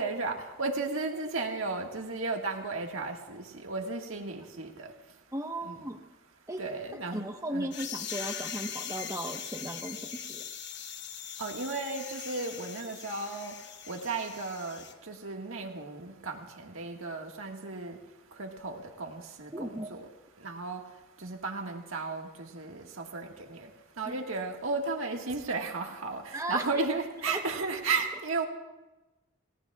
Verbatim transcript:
H R， 我其实之前有就是也有当过 H R 实习，我是心理系的。哦，嗯、对，那怎么后面会想说要转换跑道到前端工程师？哦，因为就是我那个时候我在一个就是内湖港前的一个算是 crypto 的公司工作，嗯、然后就是帮他们招就是 software engineer， 然后我就觉得哦，他们的薪水好好，然后因为因为。